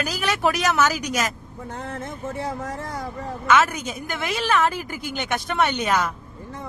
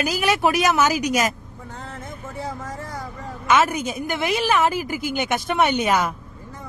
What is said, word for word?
நீங்களே கொடியா மாறிட்டீங்க, ஆடுறீங்க. இந்த வெயில்ல ஆடிட்டு இருக்கீங்களே, கஷ்டமா இல்லையா?